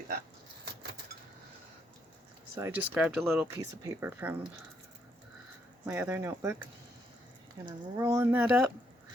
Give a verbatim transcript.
that. So I just grabbed a little piece of paper from my other notebook and I'm rolling that up